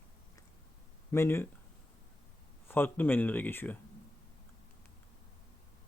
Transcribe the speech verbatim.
menü farklı menülere geçiyor.